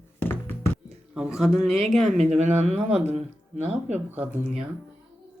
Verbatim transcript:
Ha, bu kadın niye gelmedi ben anlamadım. Ne yapıyor bu kadın ya?